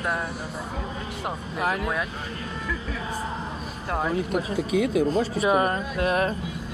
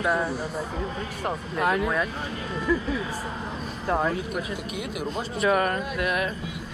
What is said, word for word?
Да, да, да, через два часа, блядь, а мой альт. Да, у них тут такие-то рубашки, да, что ли? Да.